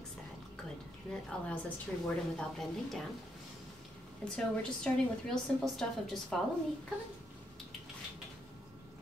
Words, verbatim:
Good. And that allows us to reward him without bending down. And so we're just starting with real simple stuff of just follow me. Come on.